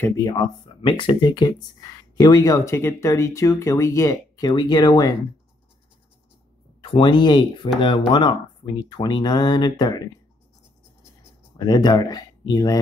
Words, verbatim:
could be off a mix of tickets. Here we go, ticket thirty-two. Can we get, can we get a win? twenty-eight for the one off. We need twenty-nine or thirty. Or the thirty. eleven.